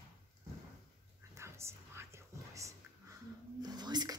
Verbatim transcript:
А там зима и лось. Ну, лось,